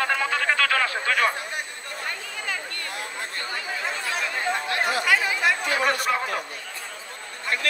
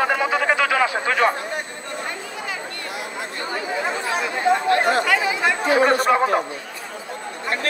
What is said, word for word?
তাদের মধ্য থেকে দুজন আসেন, দুজন